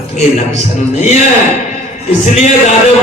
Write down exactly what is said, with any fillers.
ये लक्षण नहीं है, इसलिए दादा